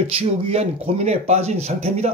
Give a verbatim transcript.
지우기 위한 고민에 빠진 상태입니다.